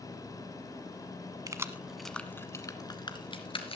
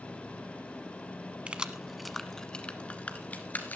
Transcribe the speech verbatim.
(no speech)